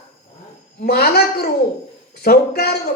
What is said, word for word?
ಮಾಲಕರು ಸೌಕಾರದ